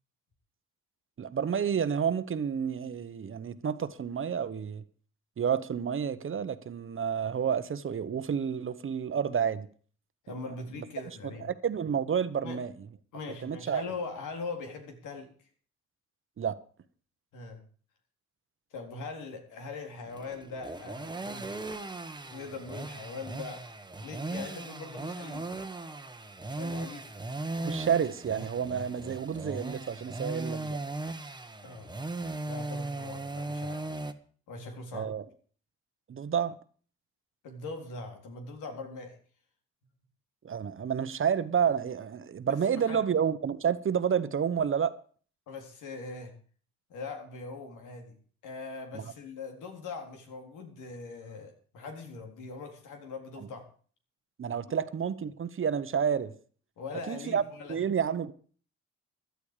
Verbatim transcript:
لا برمائي يعني هو ممكن ي- يعني يتنطط في المية او ي- يقعد في المية كده، لكن آه، هو اساسه ايه، وفي ال... وفي الارض عادي. طب ما البطريق بس انا كده مش تقريبا. متأكد من موضوع البرمائي، ما- ما ماشي تعتمدش ماشي، هل عليه. هو هل هو بيحب التلج؟ لا. آه. طب هل هل الحيوان ده آه نقدر نقول الحيوان ده م- يعني نقدر نقول ده مش أليف ولا أليف يعني؟ مش شرس يعني، هو ما ما زي وجوده زي قلته، عشان لسه قايل لك بقى. اه لا كده اعتقد ان هو لا مش عارف، هو شكله صعب. آه، ضفدع. الضفدع؟ طب ما الضفدع برمائي. انا أنا مش عارف بقى أنا- بس برمائي ده اللي هو محد بيعوم، انا مش عارف في ضفادع بتعوم ولا لا. بس آه لا بيعوم عادي، آه بس ما الضفدع مش موجود، آه محدش بيربيه، عمرك شفت حد مربي ضفدع؟ ما انا قلت لك ممكن يكون في، انا مش عارف. ولا اكيد في يا أليف عم، فين ولا. يا عم.